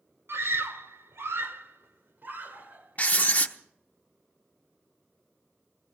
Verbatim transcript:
(no speech)